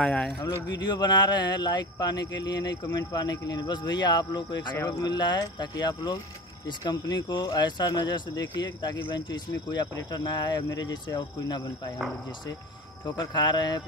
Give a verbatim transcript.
हम लोग वीडियो बना रहे हैं लाइक पाने के लिए नहीं, कमेंट पाने के लिए नहीं, बस भैया आप लोग को एक सबक मिल रहा है ताकि आप लोग इस कंपनी को ऐसा नज़र से देखिए ताकि बेंचो इसमें कोई ऑपरेटर ना आए, मेरे जैसे और कोई ना बन पाए हम लोग जैसे ठोकर खा रहे हैं।